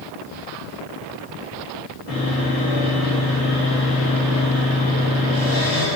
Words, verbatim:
(no speech)